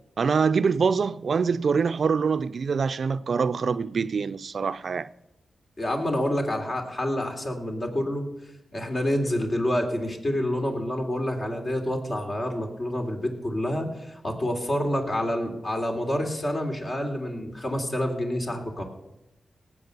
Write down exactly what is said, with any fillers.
انا هجيب الفازه وانزل تورينا حوار اللوند الجديده ده، عشان انا الكهرباء خربت بيتي هنا الصراحه يعني. يا عم انا اقول لك على ح- حل احسن من ده كله. احنا ننزل دلوقتي نشتري اللونة اللي انا بقول لك عليها ديت، واطلع اغير لك لونة بالبيت كلها. هتوفر لك على ال- على مدار السنة مش اقل من خمس تلاف جنيه سحب كهرباء.